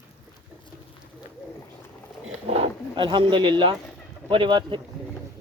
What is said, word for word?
আলহামদুলিল্লাহ পরিবার থেকে